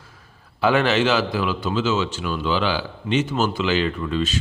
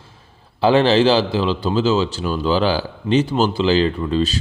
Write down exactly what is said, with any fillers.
అలానే ఐదో అధ్యాయంలో తొమ్మిదవ వచనం ద్వారా నీతిమంతులయ్యేటువంటి విషయం